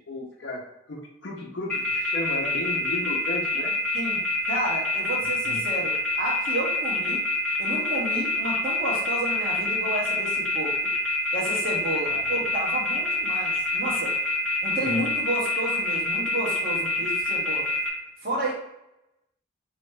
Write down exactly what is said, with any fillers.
Ou ficar cruque, cruque, cruque, chama, né? Bem, bem crocante, né? Sim, cara, eu vou ser sincero, a que eu comi, eu não comi uma tão gostosa na minha vida igual essa desse porco. Essa cebola. Pô, tava bom demais. Nossa, um trem muito gostoso mesmo, muito gostoso, um bicho de cebola. Fora aí.